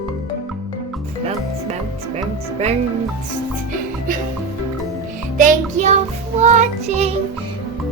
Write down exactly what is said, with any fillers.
Bounce, bounce, bounce, bounce. Thank you for watching.